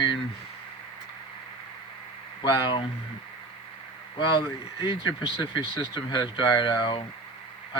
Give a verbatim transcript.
Well, well, the Egypt Pacific system has died out. I